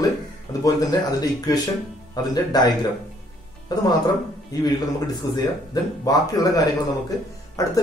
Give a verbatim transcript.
അതുപോലെ തന്നെ അതിന്റെ ഇക്വേഷൻ, അതിന്റെ ഡയഗ്രാം, അത് മാത്രം ഈ വീഡിയോയിൽ നമുക്ക് ഡിസ്കസ് ചെയ്യാം. ദെൻ ബാക്കിയുള്ള കാര്യങ്ങൾ നമുക്ക് അടുത്ത